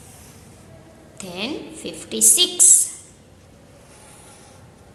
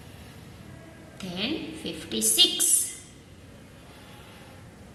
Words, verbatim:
then fifty-six.